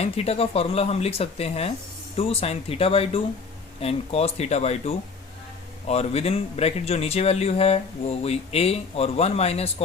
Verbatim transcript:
sine theta का formula हम लिख सकते हैं to sine theta by two and cos theta by two, और विद इन ब्रैकेट जो नीचे वैल्यू है वो वही ए और वन माइनस